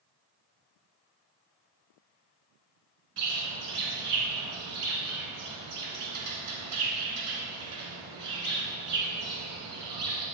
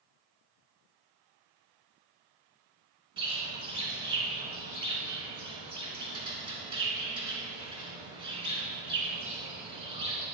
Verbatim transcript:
(no speech)